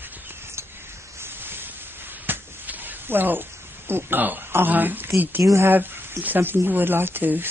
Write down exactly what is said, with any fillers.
Well, oh, uh-huh. Did you have something you would like to